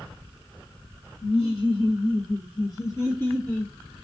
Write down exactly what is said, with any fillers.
(no speech)